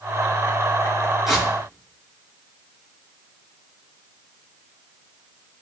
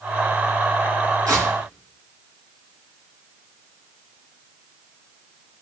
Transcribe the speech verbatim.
(no speech)